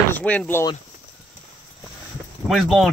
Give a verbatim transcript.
There's wind blowing. Wind's blowing